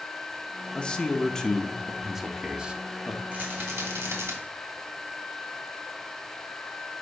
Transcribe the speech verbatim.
a seal or two, a pencil case, a